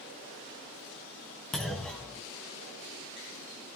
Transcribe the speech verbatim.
(no speech)